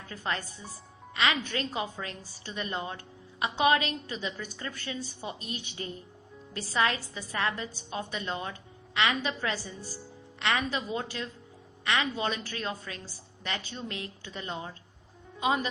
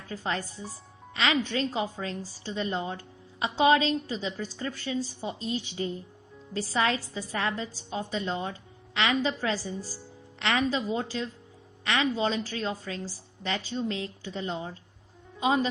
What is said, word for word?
sacrifices and drink offerings to the Lord according to the prescriptions for each day, besides the Sabbaths of the Lord and the presents and the votive and voluntary offerings that you make to the Lord. On the